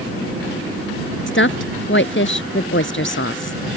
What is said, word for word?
Stuffed whitefish with oyster sauce.